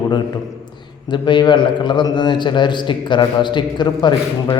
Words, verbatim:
ചൂട് കിട്ടും. ഇതിപ്പോൾ ഈ വെള്ള കളർ എന്താണെന്ന് വെച്ചാൽ ഒരു സ്റ്റിക്കറാട്ടോ. ആ സ്റ്റിക്കർ പറിക്കുമ്പോൾ